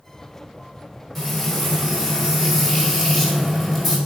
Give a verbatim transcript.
(no speech)